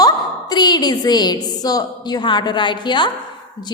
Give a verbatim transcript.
three digits. So you have to write here